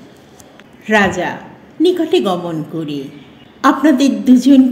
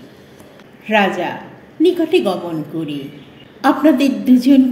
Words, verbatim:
রাজা, নিকটে গমন করি। আপনাদের দুজন